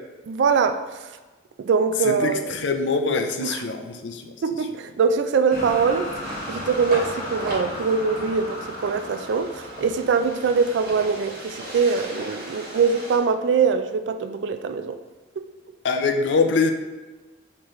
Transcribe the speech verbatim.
Voilà, donc C'est heu extrêmement vrai, c'est sûr, c'est sûr, c'est sûr. donc sur ces belles paroles, je te remercie pour, heu, pour aujourd'hui et pour cette conversation et si tu as envie de faire des travaux à l'électricité, heu, n n n'hésite pas à m'appeler, heu, je vais pas te brûler ta maison. Avec grand plai